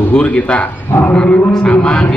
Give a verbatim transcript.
Zuhur kita sama